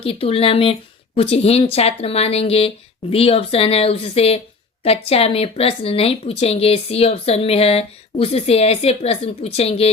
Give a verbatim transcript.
की तुलना में कुछ हीन छात्र मानेंगे। बी ऑप्शन है उससे कक्षा में प्रश्न नहीं पूछेंगे। सी ऑप्शन में है उससे ऐसे प्रश्न पूछेंगे